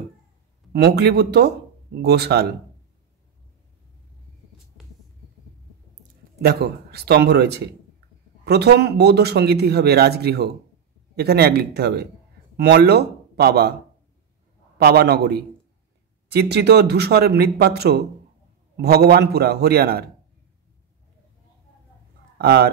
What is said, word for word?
মৌকলিপুত্র গোশাল। দেখো স্তম্ভ রয়েছে। প্রথম বৌদ্ধ সঙ্গীতই হবে রাজগৃহ, এখানে এক লিখতে হবে। মল্ল পাবা, পাবা নগরী। চিত্রিত ধূসর মৃৎপাত্র ভগবানপুরা হরিয়ানার। আর